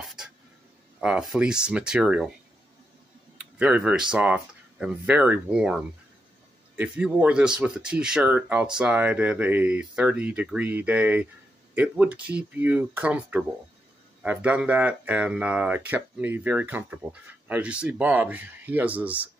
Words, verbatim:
uh, fleece material. Very, very soft and very warm. If you wore this with a t-shirt outside at a thirty degree day, it would keep you comfortable. I've done that and uh, kept me very comfortable. As you see, Bob, he has his